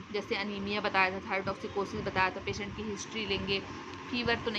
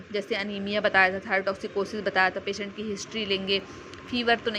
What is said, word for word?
जैसे अनीमिया बताया था, थायरोटॉक्सिकोसिस बताया था, पेशेंट की हिस्ट्री लेंगे, फीवर तो नहीं